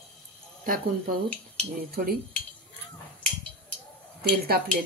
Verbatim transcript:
टाकून पाहू. थोडी तेल तापले